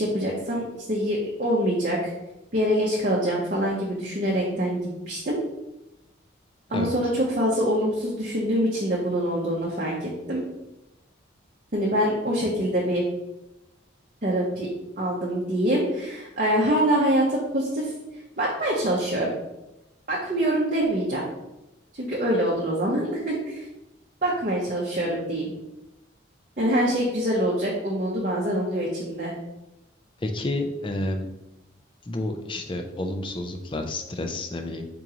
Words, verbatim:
yapacaksam işte olmayacak, bir yere geç kalacağım falan gibi düşünerekten gitmiştim. Ama Evet. sonra çok fazla olumsuz düşündüğüm için de bunun olduğunu fark ettim. Hani ben o şekilde bir terapi aldım diyeyim. Ee, hala hayata pozitif bakmaya çalışıyorum. Bakmıyorum demeyeceğim. Çünkü öyle olur o zaman. Bakmaya çalışıyorum diyeyim. Yani her şey güzel olacak umudu bazen oluyor içimde. Peki e, bu işte olumsuzluklar, stres, ne bileyim,